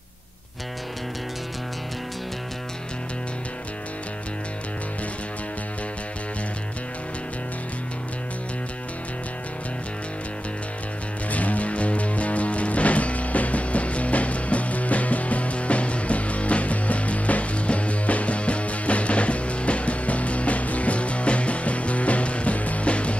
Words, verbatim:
(no speech)